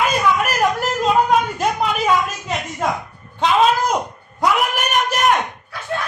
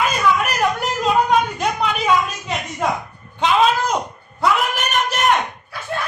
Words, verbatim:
આઈ હાડી રબલી રોણવાની જેમ મારી હાડી પેટી છે ખાવાનું ખાવાનું લઈને આવજે કશું